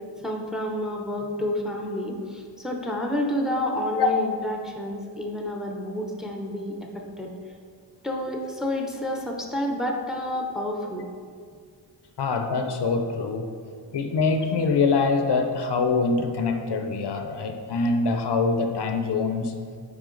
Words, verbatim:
some from uh, work to family. So, travel to the online interactions, even our moods can be affected. To, so, it's uh, subtle but uh, powerful. Ah, that's so true. It makes me realize that how interconnected we are, right? And how the time zones